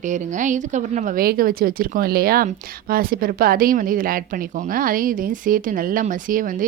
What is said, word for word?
இருங்க. இதுக்கப்புறம் நம்ம வேக வச்சு வச்சுருக்கோம் இல்லையா பாசிப்பருப்பு, அதையும் வந்து இதில் ஆட் பண்ணிக்கோங்க. அதையும் இதையும் சேர்த்து நல்லா மசிய வந்து